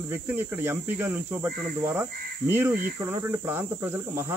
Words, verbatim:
వ్యక్తిని ఇక్కడ ఎంపీగా నుంచోబెట్టడం ద్వారా మీరు ఇక్కడ ఉన్నటువంటి ప్రాంత ప్రజలకు మహా